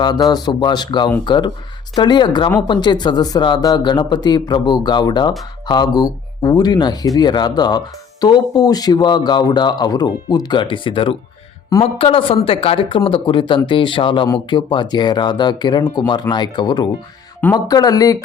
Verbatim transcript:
ಆದ ಸುಭಾಷ್ ಗಾಂವ್ಕರ್, ಸ್ಥಳೀಯ ಗ್ರಾಮ ಪಂಚಾಯತ್ ಸದಸ್ಯರಾದ ಗಣಪತಿ ಪ್ರಭು ಗೌಡ ಹಾಗೂ ಊರಿನ ಹಿರಿಯರಾದ ತೋಪು ಶಿವ ಗೌಡ ಅವರು ಉದ್ಘಾಟಿಸಿದರು. ಮಕ್ಕಳ ಸಂತೆ ಕಾರ್ಯಕ್ರಮದ ಕುರಿತಂತೆ ಶಾಲಾ ಮುಖ್ಯೋಪಾಧ್ಯಾಯರಾದ ಕಿರಣ್ ಕುಮಾರ್ ನಾಯ್ಕ್ ಅವರು ಮಕ್ಕಳಲ್ಲಿ